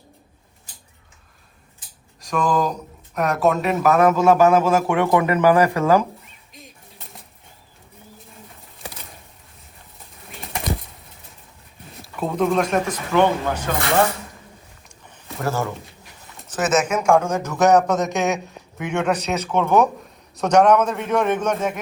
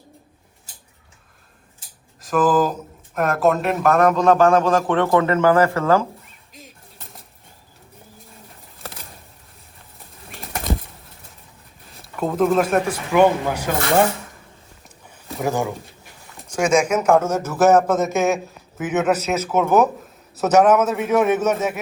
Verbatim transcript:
So content বানাবো না বানাবো না করেও কন্টেন্ট বানায় ফেললাম। কবুতরগুলো আসলে এত স্ট্রং মাশাআল্লাহ। ওটা ধরো। সো এই দেখেন কার্টুনে ঢুকায় আপনাদেরকে ভিডিওটা শেষ করব। সো যারা আমাদের ভিডিও রেগুলার দেখে